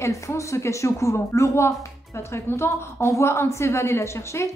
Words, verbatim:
elle fonce se cacher au couvent. Le roi, pas très content, envoie un de ses valets la chercher